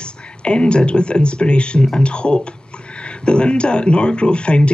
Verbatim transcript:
ended with inspiration and hope. The Linda Norgrove Foundation